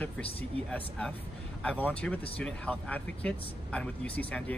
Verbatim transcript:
For C E S F. I volunteer with the Student Health Advocates and with U C San Diego